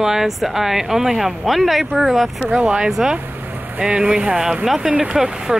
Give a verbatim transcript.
Realized I only have one diaper left for Eliza, and we have nothing to cook for